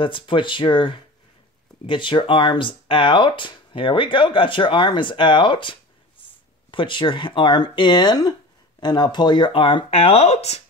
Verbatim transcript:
Let's put your, get your arms out. Here we go. Got your arm is out. Put your arm in, and I'll pull your arm out.